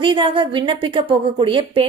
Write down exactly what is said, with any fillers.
புதிதாக விண்ணப்பிக்க போகக்கூடிய பெண்